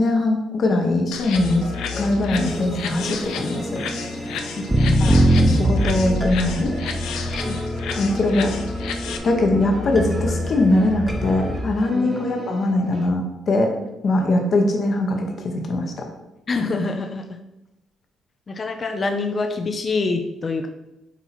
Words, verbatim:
ねんはんぐらい週ににかいぐらいのペースで走ってたんですよ。仕事を行く前にさんキロぐらいだけど、やっぱりずっと好きになれなくて、あ、ランニングはやっぱ合わないんだなって、まあ、やっといちねんはんかけて気づきました。なかなかランニングは厳しいというか